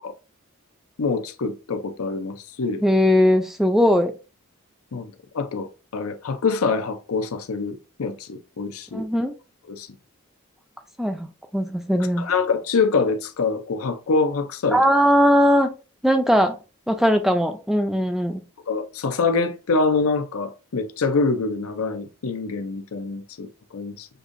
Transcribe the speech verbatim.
かもう作ったことありますし、へえ、すごい。なんだろうあと、あれ、白菜発酵させるやつ、美味しいうんふん。ですね。白菜発酵させるやつ。なんか中華で使うこう発酵白菜とあー、なんか、わかるかも。うんうんうん。か、ささげってあのなんかめっちゃぐるぐる長いインゲンみたいなやつ、わかります